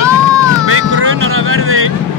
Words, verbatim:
Mig grunar að verði